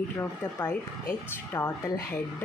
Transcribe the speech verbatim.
Meter of the pipe, H total head,